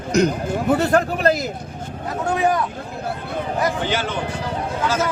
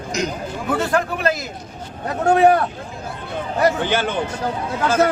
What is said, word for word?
Guddu sir को बुलाइए, गुड्डू भैया भैया लो।